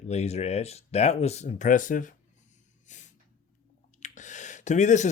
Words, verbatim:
laser etch. That was impressive. To me, this is